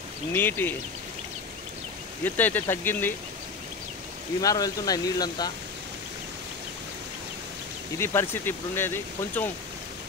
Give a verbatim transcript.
నీటి ఎత్తు అయితే తగ్గింది. ఈ మేర వెళ్తున్నాయి నీళ్ళంతా. ఇది పరిస్థితి ఇప్పుడు ఉండేది. కొంచెం